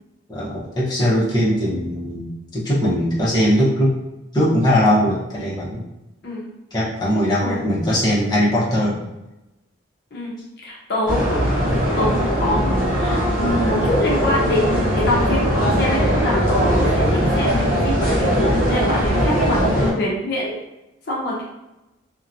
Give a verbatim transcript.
Và một cái series phim thì trước trước mình có xem lúc lúc trước cũng khá là lâu rồi, cái đây khoảng chắc khoảng mười năm rồi mình có xem Harry Potter. Ừm, tớ tớ cũng có ừm, một chút liên quan đến cái dòng phim của series ấy, tức là tớ sẽ thích xem những cái phim kiểu như là liên quan đến các cái hoạt động huyền huyễn, xong rồi